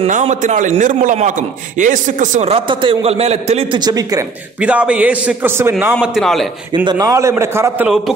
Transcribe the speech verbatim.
நாமத்தினாலே நிர்மூலமாகும். இயேசு கிறிஸ்துவின் ரத்தத்தை உங்கள் மேலே தெளித்து ஜெபிக்கிறேன். பிதாவே, இயேசு கிறிஸ்துவின் நாமத்தினாலே இந்த நாளை நம்முடைய கரத்தில் ஒப்பு